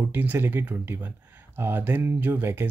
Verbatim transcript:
Fourteen से लेके twenty one. Then जो वैकेंसी